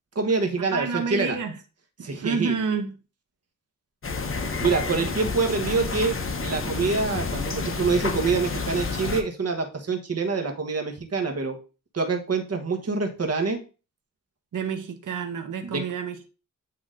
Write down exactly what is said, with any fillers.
Comida mexicana, Ay, versión no chilena. Digas. Sí. Uh-huh. Mira, con el tiempo he aprendido que la comida, cuando uno dice comida mexicana en Chile, es una adaptación chilena de la comida mexicana, pero tú acá encuentras muchos restaurantes de mexicano, de comida de, mexicana.